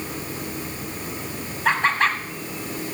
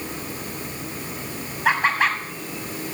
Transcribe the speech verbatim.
(no speech)